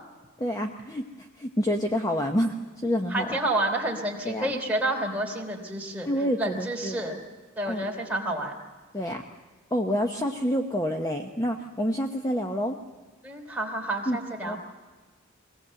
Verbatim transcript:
对啊，你觉得这个好玩吗？是不是很好还挺玩？好玩的，很神奇，可对呀、以学到很多新的知识，哎，我也觉冷知得是。识，对，我觉得非嗯，常好玩。对呀、哦，我要下去遛狗了嘞，那我们下次再聊喽。嗯，好好好，下次聊。嗯，好。